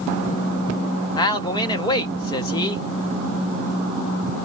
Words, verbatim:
"I'll go in and wait," says he.